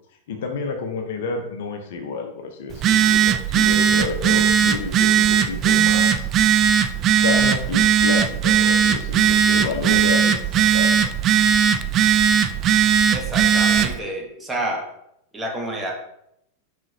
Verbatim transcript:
Y también la comunidad no es igual, por así decirlo. Quizás quiero crear algo que, que es un poquito más sana y clásica, por así decirlo, que valora el mensaje. Exactamente. O sea, y la comunidad